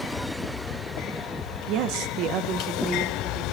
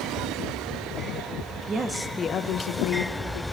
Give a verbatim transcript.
Yes, the others agree.